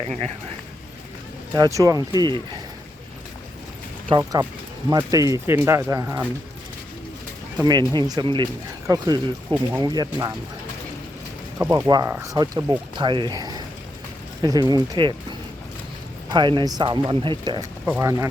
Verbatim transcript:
ไงแล้วช่วงที่เขากลับมาตีขึ้นได้ทหารเขมรเฮงเสมลินก็คือกลุ่มของเวียดนามเขาบอกว่าเขาจะบุกไทยไปถึงกรุงเทพภายในสามวันให้แตกประมาณนั้น